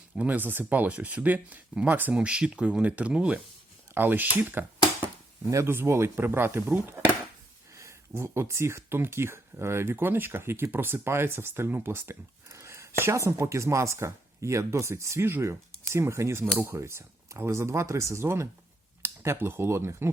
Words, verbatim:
воно засипалось ось сюди. Максимум щіткою вони тернули, але щітка не дозволить прибрати бруд в оцих тонких віконечках, які просипаються в стальну пластину. З часом, поки змазка є досить свіжою, всі механізми рухаються. Але за два-три сезони теплих, холодних, ну,